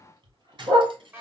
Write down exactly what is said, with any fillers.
(no speech)